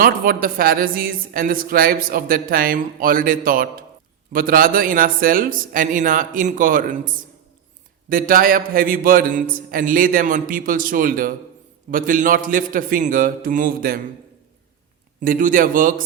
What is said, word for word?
not what the Pharisees and the scribes of that time already thought, but rather in ourselves and in our incoherence. They tie up heavy burdens and lay them on people's shoulders, but will not lift a finger to move them. They do their works